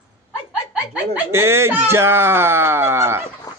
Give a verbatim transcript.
এই যা